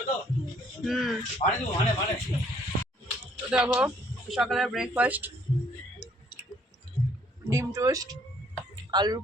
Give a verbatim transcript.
হুম তো দেখো সকালের ব্রেকফাস্ট ডিম টোস্ট আলু